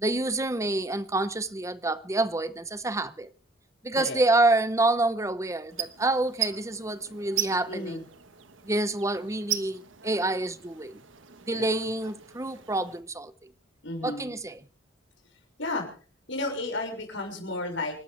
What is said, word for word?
the user may unconsciously adopt the avoidance as a habit because they Right. are no longer aware that, oh, okay, this is what's really happening. Mm. This is what really A I is doing, Yeah. delaying through problem solving. What can Mm-hmm. you say? Yeah. You know, A I becomes more like